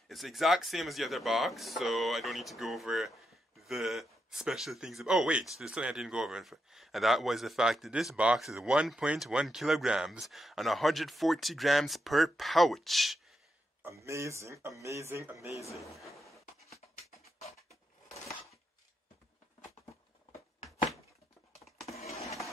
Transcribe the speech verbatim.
It's the exact same as the other box, so I don't need to go over the special things. Oh wait, there's something I didn't go over. And that was the fact that this box is one point one kilograms and one hundred forty grams per pouch. Amazing, amazing, amazing.